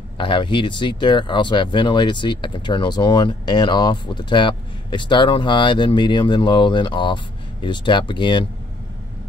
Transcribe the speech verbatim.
I have a heated seat there. I also have ventilated seat. I can turn those on and off with the tap. They start on high, then medium, then low, then off. You just tap again.